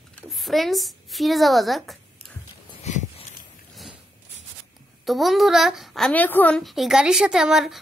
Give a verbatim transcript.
तो फ्रेंड्स फिरे যাওয়া যাক। তো বন্ধুরা আমি এখন এই গাড়ির সাথে আমার